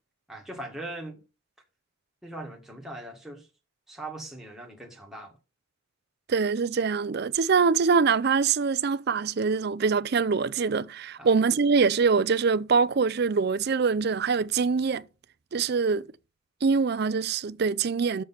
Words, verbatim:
啊，就反正那句话怎么怎么讲来着？就是杀不死你能让你更强大嘛。对，是这样的。就像就像哪怕是像法学这种比较偏逻辑的，我啊，们其实也是有，就是包括是逻辑论证，还有经验，就是英文好像就是对经验。